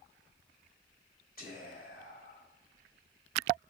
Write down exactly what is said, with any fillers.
Damn.